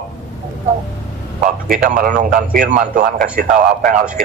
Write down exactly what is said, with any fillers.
Waktu kita merenungkan firman, Tuhan kasih tahu apa yang harus kita